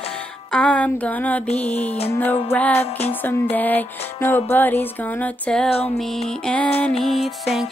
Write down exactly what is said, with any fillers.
I'm gonna be in the rap game someday. Nobody's gonna tell me anything.